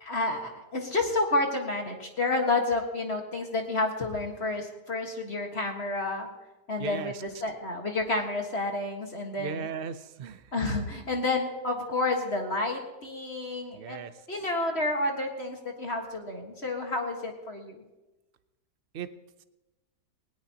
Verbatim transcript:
uh, it's just so hard to manage. There are lots of you know things that you have to learn first. First with your camera, and then with Yes. the set uh, with your camera settings, and then Yes. and then of course the lighting, and you Yes. know there are other things that you have to learn. So how is it for you? It